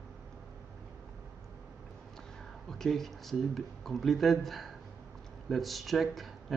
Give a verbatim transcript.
Okay, so completed. Let's check